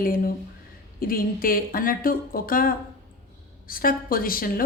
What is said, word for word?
లేను, ఇది ఇంతే అన్నట్టు ఒక స్ట్రక్ పొజిషన్లో